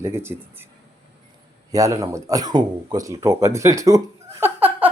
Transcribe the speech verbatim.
लगेच येते ती. हे आलं ना मध्ये, अयो कसलं ठोका दिलं ठेवून.